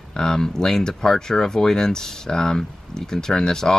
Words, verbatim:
Um, lane departure avoidance, um, you can turn this off.